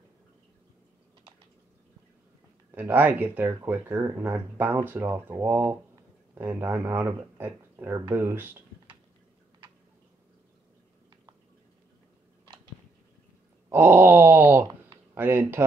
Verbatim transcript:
And I get there quicker, and I bounce it off the wall, and I'm out of or boost. Oh! I didn't touch